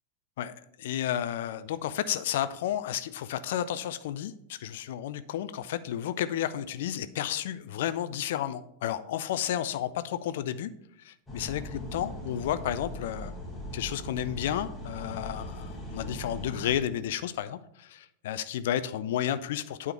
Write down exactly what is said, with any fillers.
Ouais et heu, donc en fait, ça ça apprend à ce qu'il faut faire très attention à ce qu'on dit, parce que je me suis rendu compte qu'en fait, le vocabulaire qu'on utilise est perçu vraiment différemment. Alors en français, on s'en rend pas trop compte au début, mais c'est avec le temps, on voit que par exemple, heu, quelque chose qu'on aime bien, heu, on a différents degrés d'aimer des choses par exemple, heu, ce qui va être moyen plus pour toi.